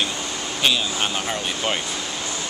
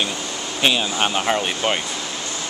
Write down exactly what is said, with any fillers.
pan on the Harley bike.